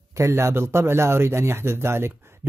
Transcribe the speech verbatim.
كلا بالطبع لا أريد أن يحدث ذلك.